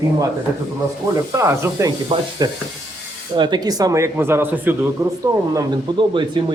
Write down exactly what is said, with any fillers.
Піймати, де тут у нас колір. Так, жовтенький, бачите? Такий самий, як ми зараз усюди використовуємо, нам він подобається. І ми